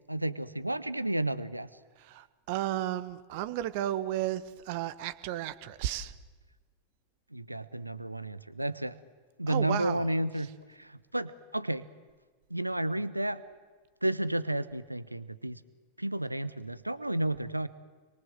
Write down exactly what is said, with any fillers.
I think you'll see. Why don't you give me another guess? Um, I'm going to go with uh, actor, actress. You got the number one answer. That's it. The oh, wow. But, okay, you know, I read that. This just has me thinking that these people that answer this don't really know what they're talking about.